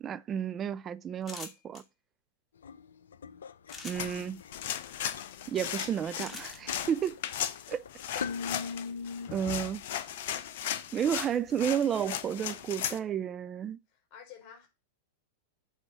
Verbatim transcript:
那嗯，没有孩子，没有老婆，嗯，也不是哪吒，嗯，没有孩子，没有老婆的古代人。而且他